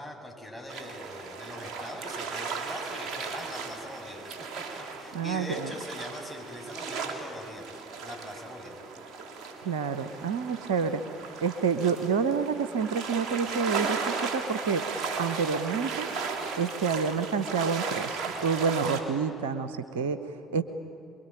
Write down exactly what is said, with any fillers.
a cualquiera de, de los estados y se puede encontrar en la Plaza Bolívar. Y de hecho se llama, se utiliza la metodología, la Plaza Bolívar. Claro, ah, chévere. Este, yo, yo de verdad que siempre he tenido curiosidad de ir a esta cita porque anteriormente este, había mercancía buena, pues bueno, ropita, no sé qué. Eh,